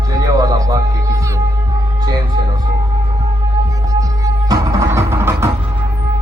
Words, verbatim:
जलियांवाला बाग के किस्से चैन से न सो।